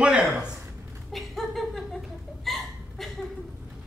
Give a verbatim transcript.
終わりあります。